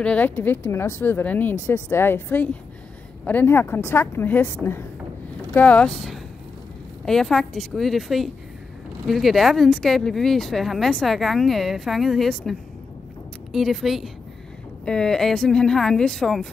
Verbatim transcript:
Det er rigtig vigtigt, at man også ved, hvordan ens hest er i fri. Og den her kontakt med hestene gør også, at jeg faktisk ude i det fri, hvilket er videnskabeligt bevis, for jeg har masser af gange øh, fanget hestene i det fri, øh, at jeg simpelthen har en vis form